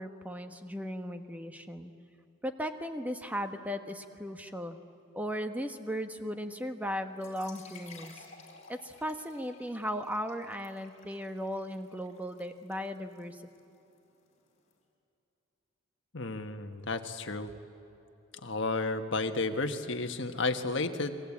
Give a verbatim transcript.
points during migration. Protecting this habitat is crucial, or these birds wouldn't survive the long journeys. It's fascinating how our island play a role in global di- biodiversity. Hmm, that's true. Our biodiversity isn't isolated.